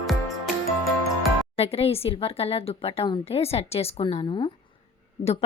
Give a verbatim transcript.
దగ్గర ఈ silver colour dupatta ఉంటే సెట్ చేసుకున్నాను. దుప్ప